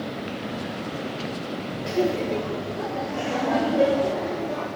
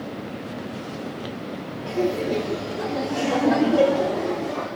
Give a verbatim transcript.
(no speech)